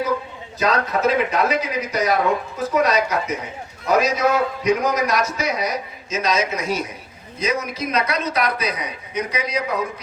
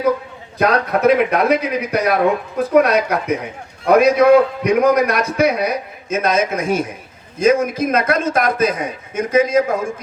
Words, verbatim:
तो जान खतरे में डालने के लिए भी तैयार हो, उसको नायक कहते हैं। और ये जो फिल्मों में नाचते हैं ये नायक नहीं है, ये उनकी नकल उतारते हैं, इनके लिए बहुरूपी